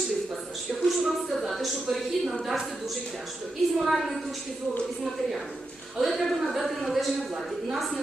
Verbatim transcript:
Я хочу вам сказати, що перехід нам вдався дуже тяжко. І з моральної точки зору, і з матеріальної. Але треба надати належне владі. Нас не